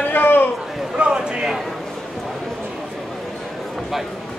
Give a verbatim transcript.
Provaci! Vai!